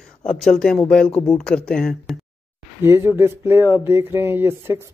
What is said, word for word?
अब चलते हैं मोबाइल को बूट करते हैं। ये जो डिस्प्ले आप देख रहे हैं ये सिक्स